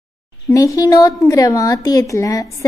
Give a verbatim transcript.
நெஹினோத்ங்கிற வாத்தியத்தில்